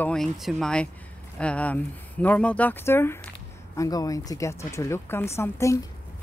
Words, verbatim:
Going to my um, normal doctor. I'm going to get her to look on something.